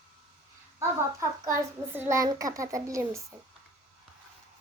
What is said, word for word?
Baba, popcorn mısırlarını kapatabilir misin?